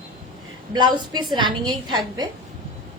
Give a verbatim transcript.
Blouse piece running এই থাকবে।